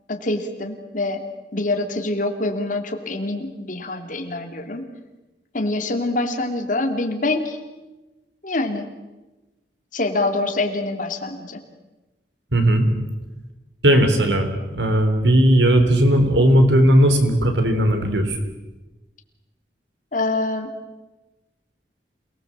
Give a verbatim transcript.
ateistim ve bir yaratıcı yok ve bundan çok emin bir halde ilerliyorum. Hani yaşamın başlangıcı da Big Bang, yani şey daha doğrusu evrenin başlangıcı. Hı hı. Şey mesela bir yaratıcının olmadığına nasıl bu kadar inanabiliyorsun? Ee,